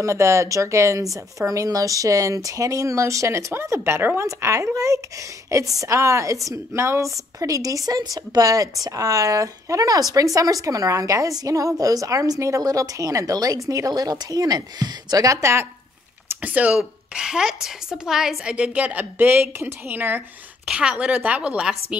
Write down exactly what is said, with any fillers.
some of the Jergens firming lotion, tanning lotion. It's one of the better ones I like. It's uh, it smells pretty decent, but uh, I don't know. Spring, summer's coming around, guys. You know, those arms need a little tanning. The legs need a little tanning. So I got that. So pet supplies, I did get a big container cat litter. That would last me